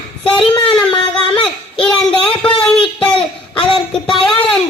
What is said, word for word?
செரிமானமாகாமல் இறந்து போய்விட்டது. அதற்கு தயார் என்று